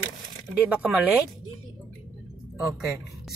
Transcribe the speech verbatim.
Di ba ka malate? Okay.